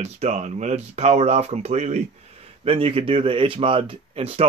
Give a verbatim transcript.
it's done. When it's powered off completely, then you could do the H mod install